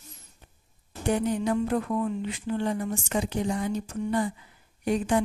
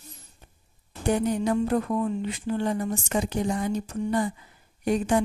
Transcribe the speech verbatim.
त्याने नम्र होऊन विष्णूला नमस्कार केला आणि पुन्हा एकदा